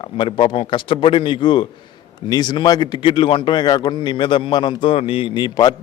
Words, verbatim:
మరి పాపం కష్టపడి నీకు నీ సినిమాకి టికెట్లు కొనటమే కాకుండా నీ మీద అభిమానంతో నీ నీ పార్టీ